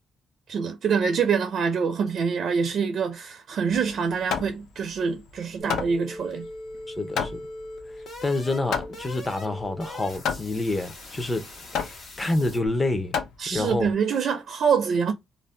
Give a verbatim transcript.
是的，就感觉这边的话就很便宜，然后也是一个很日常，大家会就是就是打的一个球类。是的，是的。但是真的啊，就是打得好的好激烈，就是看着就累，然是后感觉就像耗子一样。